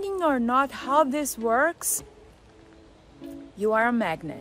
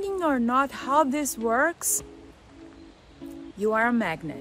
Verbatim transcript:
Or not how this works, you are a magnet.